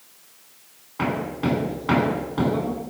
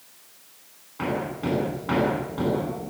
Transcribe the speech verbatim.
(no speech)